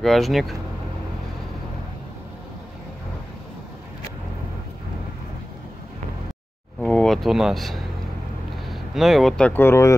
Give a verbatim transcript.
Багажник. Вот у нас. Ну и вот такой ровер.